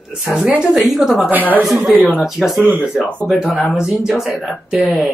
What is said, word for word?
さすがにちょっといいことばっかり並びすぎてるような気がするんですよ。ベトナム人女性だって、